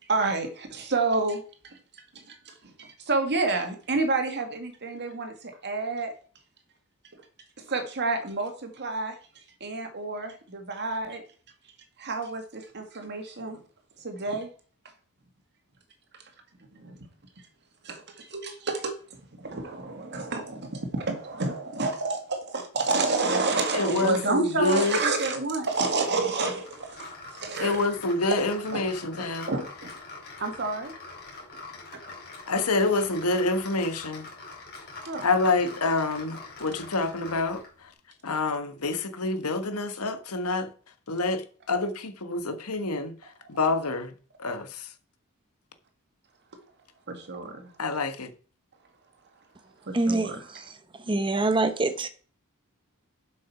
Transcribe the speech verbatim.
All right, so so yeah, anybody have anything they wanted to add, subtract, multiply, and or divide? How was this information today? It was some good. It was some good information, Tam. I'm sorry? I said it was some good information. Sure. I like um, what you're talking about. Um, basically building us up to not let other people's opinion bother us. For sure. I like it. For sure. Yeah, I like it.